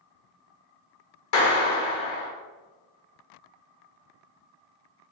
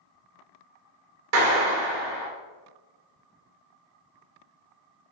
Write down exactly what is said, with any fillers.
(no speech)